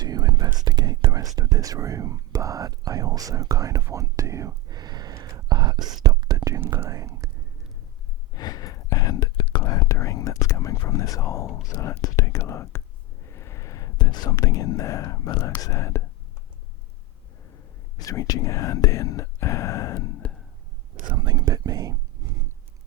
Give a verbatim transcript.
to investigate the rest of this room, but I also kind of want to uh, stop the jingling and clattering that's coming from this hole, so let's take a look. There's something in there, Mello said. He's reaching a hand in and something bit me.